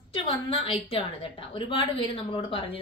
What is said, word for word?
First വന്ന item ആണ് കേട്ടോ. ഒരുപാട് പേര് നമ്മളോട് പറഞ്ഞു